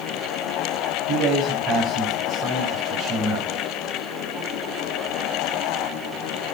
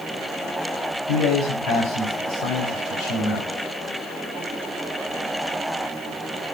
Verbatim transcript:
Two days have passed since the scientists were shown up.